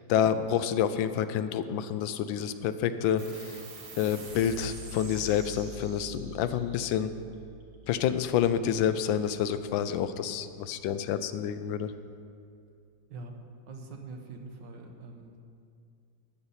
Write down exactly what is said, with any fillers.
Da brauchst du dir auf jeden Fall keinen Druck machen, dass du dieses perfekte äh, Bild von dir selbst dann findest. Und einfach ein bisschen verständnisvoller mit dir selbst sein, das wäre so quasi auch das, was ich dir ans Herzen legen würde. Ja, also es hat mir auf jeden Fall ähm,